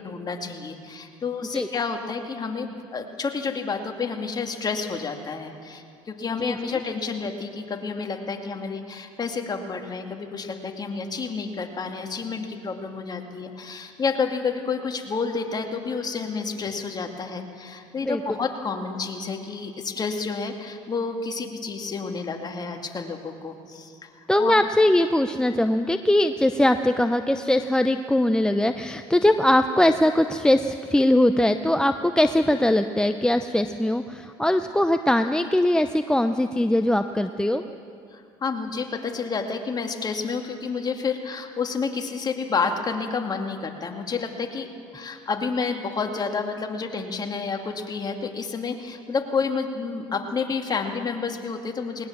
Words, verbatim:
ढूँढना चाहिए। तो उससे क्या होता है कि हमें अ, छोटी-छोटी बातों पे हमेशा स्ट्रेस हो जाता है, क्योंकि हमें जी, हमेशा जी। टेंशन रहती है कि कभी हमें लगता है कि हमारे पैसे कम बढ़ रहे हैं, कभी कुछ लगता है कि हम ये अचीव नहीं कर पा रहे हैं, अचीवमेंट की प्रॉब्लम हो जाती है, या कभी-कभी कोई कुछ बोल देता है तो भी उससे हमें स्ट्रेस हो जाता है। तो ये तो बिल्कुल। बहुत कॉमन चीज़ है कि स्ट्रेस जो है वो किसी भी चीज़ से होने लगा है आजकल लोगों को। तो मैं और आपसे ये पूछना चाहूँगी कि जैसे आपने कहा कि स्ट्रेस हर एक को होने लगा है, तो जब आपको ऐसा कुछ स्ट्रेस फ़ील होता है, तो आपको कैसे पता लगता है कि आप स्ट्रेस में हो? और उसको हटाने के लिए ऐसी कौन-सी चीज़ है जो आप करते हो? हाँ, मुझे पता चल जाता है कि मैं स्ट्रेस में हूँ, क्योंकि मुझे फिर उस समय किसी से भी बात करने का मन नहीं करता है। मुझे लगता है कि अभी मैं बहुत ज़्यादा मतलब मुझे टेंशन है या कुछ भी है, तो इस समय मतलब कोई मुझ अपने भी फैमिली मेंबर्स भी होते हैं तो मुझे